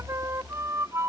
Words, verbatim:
(no speech)